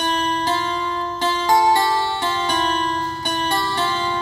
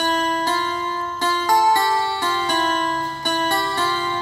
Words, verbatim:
(no speech)